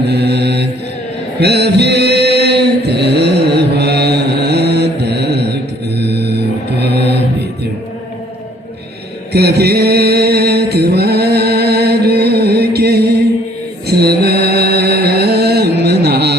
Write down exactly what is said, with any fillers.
ከፊት ወድቄ